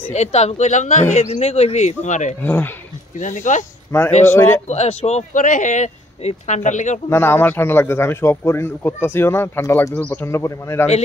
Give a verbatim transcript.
এই তো আমি কইলাম না এদিনই কইছি তোমারে কি জানি কয় মানে শো অফ করে হে ঠান্ডা লাগে না না আমার ঠান্ডা লাগতেছে আমি শো অফ করি করতেছিও না ঠান্ডা লাগতেছে প্রচন্ড পরিমাণে